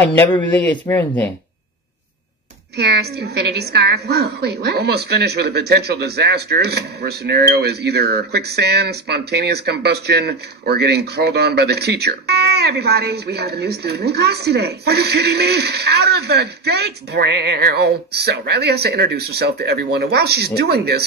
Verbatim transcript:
I never really experienced it. Pierced infinity scarf. Whoa, wait, what? Almost finished with the potential disasters, where scenario is either quicksand, spontaneous combustion, or getting called on by the teacher. Hey, everybody, we have a new student in class today. Are you kidding me? Out of the gate? So Riley has to introduce herself to everyone, and while she's doing this,